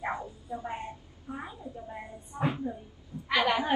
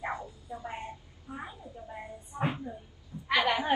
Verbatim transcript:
chậu cho ba thái rồi cho ba xanh rồi. À bạn ơi,